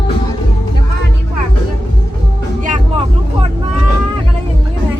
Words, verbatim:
แล้วก็อันนี้กว่าคืออยากบอกทุกคนมากอะไรอย่างนี้เลย